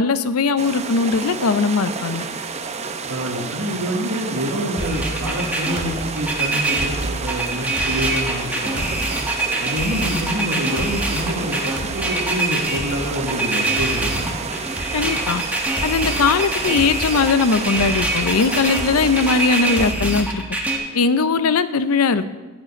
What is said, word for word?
நல்ல சுவையாவும் இருக்கணுன்றதுல கவனமா இருப்பாங்க. ஆ இது வந்து ஏதாவது பாரம்பரிய அ அது வந்து முக்கியமா ஒரு மரபுக்கும் ஒரு கற்பனைக்கும் ஒரு பொருளாக அது கண்டிப்பா. அது அந்த காலத்துக்கு ஏற்ற மாரி தான் நம்ம கொண்டாடியிருப்போம். வெயில் காலத்துல தான் இந்த மாரியான விழாக்கள்லாம் வச்சிருப்போம். எங்க ஊர்லலாம் திருவிழா இருக்கும்.